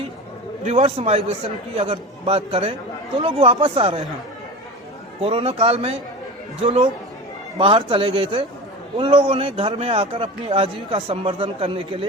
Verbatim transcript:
Reverse migration की अगर बात करें तो लोग वापस आ रहे हैं। कोरोना काल में जो लोग बाहर चले गए थे उन लोगों ने घर में आकर अपनी आजीविका संवर्धन करने के लिए